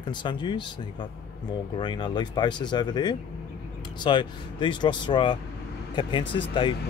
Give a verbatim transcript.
and sundews. So you've got more greener leaf bases over there. So these Drosera capensis, they